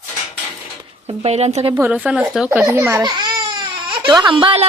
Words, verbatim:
बैलांचा काही भरोसा नसतो, कधीही मारा. तो आंबा आला